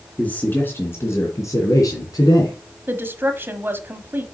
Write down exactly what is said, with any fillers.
His suggestions deserve consideration today. The destruction was complete.